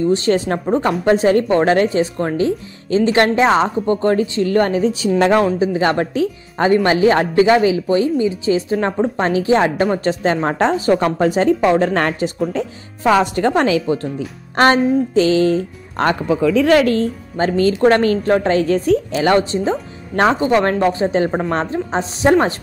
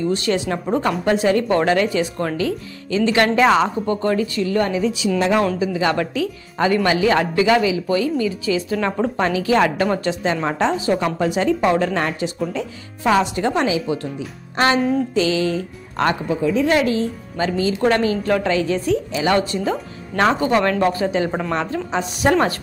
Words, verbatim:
Use చేసినప్పుడు compulsory పౌడరే చేసుకోండి. ఎందుకంటే ఆకు పకోడీ చిల్లు అనేది చిన్నగా ఉంటుంది కాబట్టి అవి మళ్ళీ అడ్డుగా వెళ్ళిపోయి మీరు చేస్తున్నప్పుడు పనికి అడ్డం వచ్చేస్తాయి అనమాట. సో కంపల్సరీ పౌడర్ని యాడ్ చేసుకుంటే ఫాస్ట్గా పని అయిపోతుంది. అంతే, ఆకు పకోడీ రెడీ. మరి మీరు కూడా మీ ఇంట్లో ట్రై చేసి ఎలా వచ్చిందో నాకు కామెంట్ బాక్స్లో తెలపడం మాత్రం అస్సలు మర్చిపోండి.